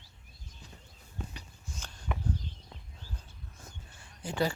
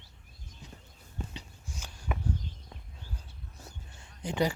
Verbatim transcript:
এটা